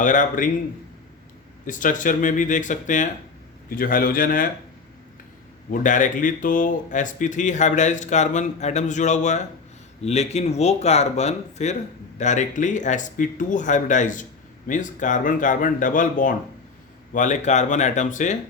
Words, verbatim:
अगर आप ring structure में भी देख सकते हैं कि जो हैलोजन है वो डायरेक्टली तो S P three hybridised carbon atoms जुड़ा हुआ है, लेकिन वो कार्बन फिर directly S P to hybridised means carbon carbon double bond वाले कार्बन एटम से